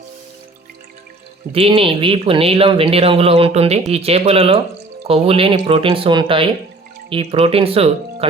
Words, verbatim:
దీని వీపు నీలం వెండి రంగులో ఉంటుంది. ఈ చేపలలో కొవ్వు లేని ప్రోటీన్స్ ఉంటాయి. ఈ ప్రోటీన్స్